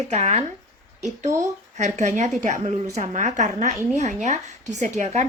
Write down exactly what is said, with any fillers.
kan itu harganya tidak melulu sama karena ini hanya disediakan